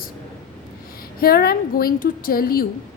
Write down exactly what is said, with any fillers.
Here I am going to tell you